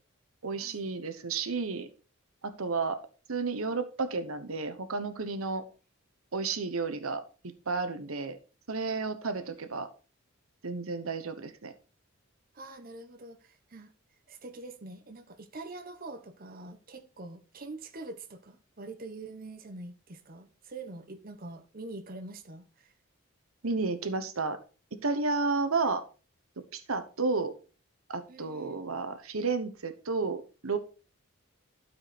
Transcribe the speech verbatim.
美味しいですし、あとは普通にヨーロッパ圏なんで、他の国の美味しい料理がいっぱいあるんで、それを食べとけば全然大丈夫ですね。ああ、なるほど。あ、素敵ですね。え、なんかイタリアの方とか結構建築物とか割と有名じゃないですか？そういうのいなんか見に行かれました？見に行きました。イタリアは、ピサと、あうんうん。とはフィレンツェとロ